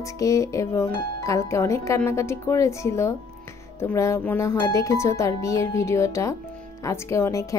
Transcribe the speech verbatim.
আজকে এবং কালকে অনেক কান্নাকাটি করেছিল, তোমরা মনে হয় দেখেছো তার বিয়ের ভিডিওটা। আজকে অনেক